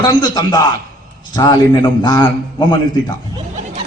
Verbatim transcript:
தந்து தந்தார். ஸ்டாலின் எனும் நான் நிறுத்திட்டான்.